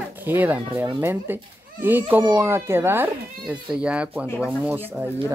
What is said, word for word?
quedan realmente y cómo van a quedar este ya cuando vamos a ir